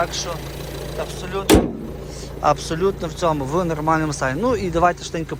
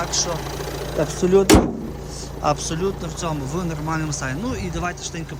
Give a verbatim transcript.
Так що абсолютно, абсолютно в цьому, в нормальному стані. Ну і давайте швиденько